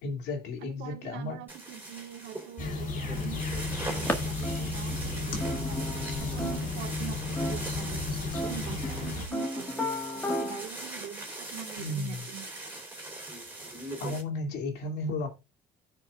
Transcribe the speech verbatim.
Exactly, exactly পরদিন আমার আমার অফিসে গিয়ে হয়তো আমি একটা ব্যাপার বললাম, বা হয়তো পরদিন অফিসে গেলাম, এবং বাসায় আসার পর আমার বাসায় বাইরে থেকে বলল, "তোমার মেয়ে হুম, এরকম, এরকম।" আমার মনে হয় যে এখানে হলো